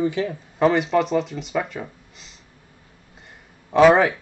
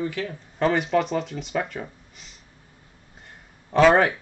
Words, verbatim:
we can. How many spots left in Spectra? Alright.